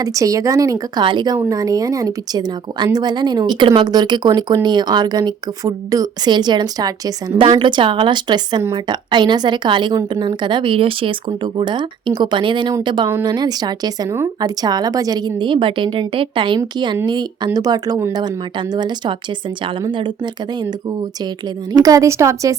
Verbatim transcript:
అది చెయ్యగా నేను ఇంకా ఖాళీగా ఉన్నానే అని అనిపించేది నాకు. అందువల్ల నేను ఇక్కడ మాకు దొరికే కొన్ని కొన్ని ఆర్గానిక్ ఫుడ్ సేల్ చేయడం స్టార్ట్ చేశాను. దాంట్లో చాలా స్ట్రెస్ అనమాట. అయినా సరే ఖాళీగా ఉంటున్నాను కదా, వీడియోస్ చేసుకుంటూ కూడా ఇంకో పని ఏదైనా ఉంటే బాగుందని అది స్టార్ట్ చేశాను. అది చాలా బాగా జరిగింది. బట్ ఏంటంటే టైంకి అన్ని అందుబాటులో ఉండవన్నమాట. అందువల్ల స్టాప్ చేస్తాను. చాలా మంది అడుగుతున్నారు కదా ఎందుకు చేయట్లేదు అని. ఇంకా అది స్టాప్ చేసి